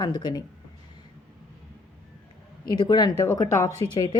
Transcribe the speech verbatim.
అందుకని ఇది కూడా అంతే, ఒక టాప్ స్టిచ్ అయితే